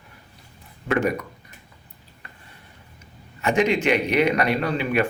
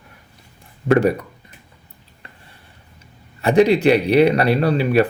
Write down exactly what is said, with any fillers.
ಬಿಡಬೇಕು. ಅದೇ ರೀತಿಯಾಗಿ ನಾನು ಇನ್ನೊಂದು ನಿಮಗೆ